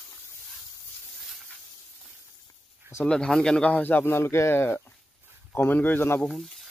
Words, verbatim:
আসলে ধান কেনেকুৱা হৈছে আপোনালোকে কমেন্ট কৰি জনাবচোন।